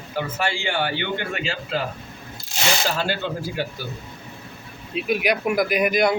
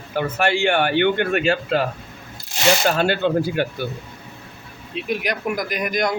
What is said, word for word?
তারপর সাই ইয়া ইউকের যে গ্যাপটা গ্যাপটা হান্ড্রেড পার্সেন্ট ঠিক রাখতে হবে। ইউকের গ্যাপ কোনটা দেখে দিও।